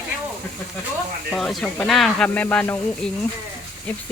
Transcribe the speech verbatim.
พอชมปะหน้าครับแม่บ้านน้องอุ้งอิง เอฟ